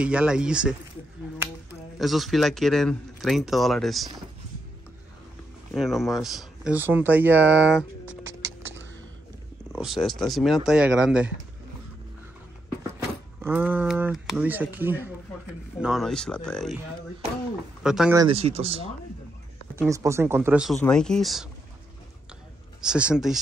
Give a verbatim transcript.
Ya la hice. Esos fila quieren treinta dólares. Miren nomás. Esos son talla... No sé, esta si mira talla grande. Ah, no dice aquí. No, no dice la talla ahí. Pero están grandecitos. Aquí mi esposa encontró esos Nikes. sesenta y cinco